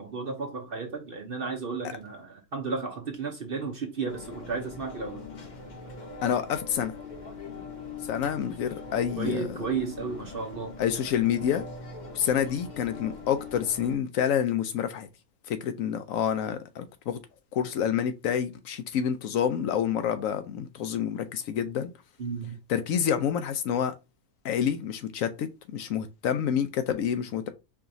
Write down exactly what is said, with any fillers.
الموضوع ده فتره في حياتك؟ لان انا عايز اقول لك انا الحمد لله حطيت لنفسي بلان ومشيت فيها، بس كنت عايز اسمعك الاول. انا وقفت سنه سنه من غير اي كويس كويس قوي ما شاء الله. اي سوشيال ميديا. السنه دي كانت من اكتر السنين فعلا المثمره في حياتي. فكره ان اه انا أنا كنت باخد الكورس الالماني بتاعي، مشيت فيه بانتظام لاول مره، بقى منتظم ومركز فيه جدا. مم. تركيزي عموما حاسس ان هو عالي، مش متشتت، مش مهتم مين كتب ايه، مش مهتم